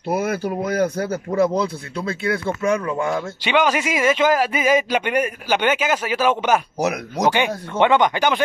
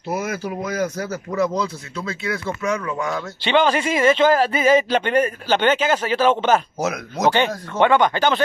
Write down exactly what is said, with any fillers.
Todo esto lo voy a hacer de pura bolsa. Si tú me quieres comprar, lo vas a ver. Sí, papá, sí, sí. De hecho, la primera la primera que hagas, yo te la voy a comprar. Órale, muchas okay. gracias. Bueno, papá, ahí estamos.